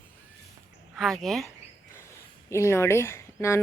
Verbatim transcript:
ಹಾಗೆ ಇಲ್ಲಿ ನೋಡಿ ನಾನು